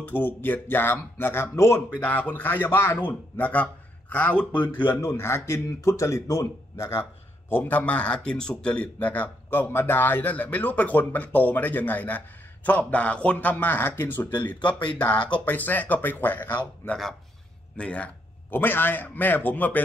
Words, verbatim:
ถูกเหยียดหยามนะครับนู่นไปด่าคนค้ายาบ้านู่นนะครับค้าอาวุธปืนเถื่อนนู่นหากินทุจริตนู่นนะครับผมทำมาหากินสุจริตนะครับก็มาด่าอยู่นั่นแหละไม่รู้เป็นคนมันโตมาได้ยังไงนะชอบด่าคนทำมาหากินสุจริตก็ไปด่าก็ไปแซะก็ไปแขวะเขานะครับนี่ฮะผมไม่อายแม่ผมก็เป็น